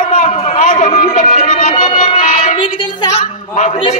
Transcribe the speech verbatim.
మీకు తెలుసా?